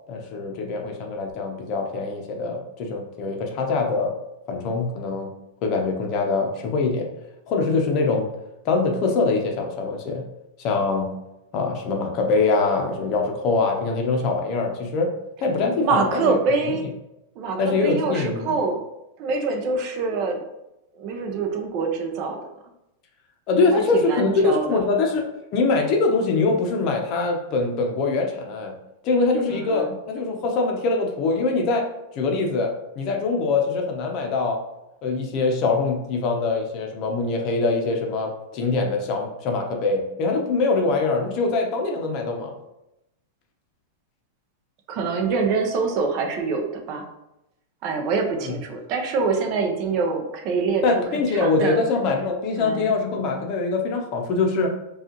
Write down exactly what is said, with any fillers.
但是这边会相对来讲比较便宜一些的，这种有一个差价的缓冲可能会感觉更加的实惠一点，或者是就是那种当地的特色的一些小小东西，像啊、什么马克杯啊、什么钥匙扣啊、冰箱贴这种小玩意儿，其实它也不占地方，但是马克又杯，马但是又有克杯、钥匙纪念意义。扣，它没准就是，没准就是中国制造的呢，呃，对，它还挺确实可能难真的是中国制造，挑的。但是你买这个东西，你又不是买它本本国原产，这个东西它就是一个，它就是上面贴了个图。因为你在举个例子，你在中国其实很难买到呃一些小众地方的一些什么慕尼黑的一些什么景点的小小马克杯，因为它就没有这个玩意儿，你只有在当地才能买到嘛。可能认真搜搜还是有的吧。哎，我也不清楚，嗯。但是我现在已经有可以列出很但并且我觉得长的，像买这种冰箱贴、嗯。钥匙扣、马克杯有一个非常好处就是。